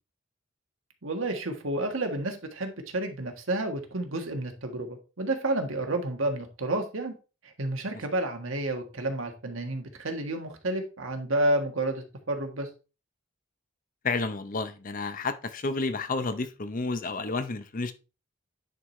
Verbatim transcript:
والله شوف هو أغلب الناس بتحب تشارك بنفسها وتكون جزء من التجربة وده فعلا بيقربهم بقى من التراث يعني. المشاركة بقى مضبوط. العملية والكلام مع الفنانين بتخلي اليوم مختلف عن بقى مجرد التفرج بس. فعلًا والله، ده أنا حتى في شغلي باحاول أضيف رموز أو ألوان من الفينيش